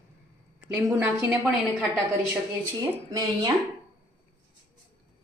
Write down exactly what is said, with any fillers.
લીંબુ નાખીને પણ એને ખાટા કરી શકીએ છીએ। મેં અહીંયા